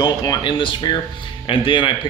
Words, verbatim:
don't want in the sphere. And then I pick